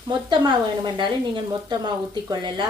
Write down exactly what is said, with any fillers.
மொத்தமாக வேணுமென்றாலும் நீங்கள் மொத்தமாக ஊற்றி கொள்ளலாம்.